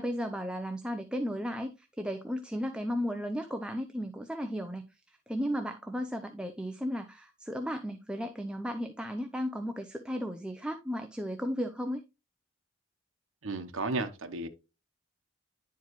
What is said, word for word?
bây giờ bảo là làm sao để kết nối lại ấy, thì đấy cũng chính là cái mong muốn lớn nhất của bạn ấy, thì mình cũng rất là hiểu này. Thế nhưng mà bạn có bao giờ bạn để ý xem là giữa bạn này với lại cái nhóm bạn hiện tại nhá, đang có một cái sự thay đổi gì khác ngoại trừ cái công việc không ấy? Ừm, có nha, tại vì